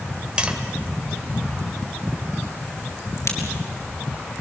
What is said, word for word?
(no speech)